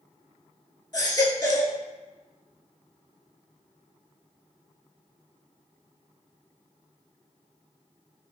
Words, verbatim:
(no speech)